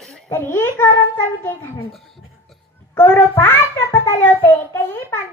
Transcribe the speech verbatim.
तर ही कौरवांचा विजय झाला. कौरव पाच पताले होते, काही